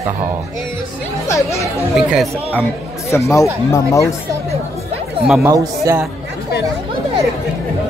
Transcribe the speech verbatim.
alcohol. Because um some mo mimosa mimosa